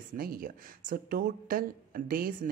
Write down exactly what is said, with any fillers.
नहीं है. So total days